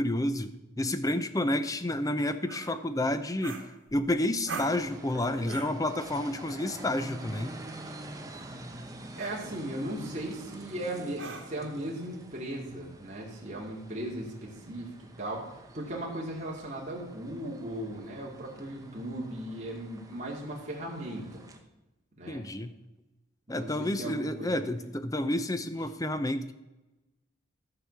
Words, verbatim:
curioso. Esse Brand Connect, na, na minha época de faculdade, eu peguei estágio por lá. Eles eram uma plataforma de conseguir estágio também. É assim, eu não sei se é a, me- se é a mesma empresa, né? Se é uma empresa específica e tal, porque é uma coisa relacionada ao Google, né? O próprio YouTube, é mais uma ferramenta. Né? Entendi. É, talvez, é, é, t- t- talvez tenha sido uma ferramenta